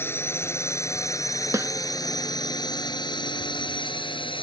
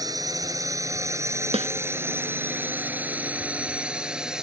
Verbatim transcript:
(no speech)